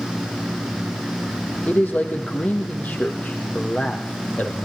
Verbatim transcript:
It is like agreeing in church to laugh at a